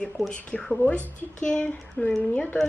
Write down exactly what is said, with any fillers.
Котики хвостики, ну и мне тоже